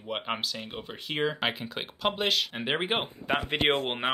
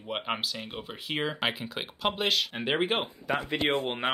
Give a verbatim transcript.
what I'm saying over here. I can click publish, and there we go. That video will now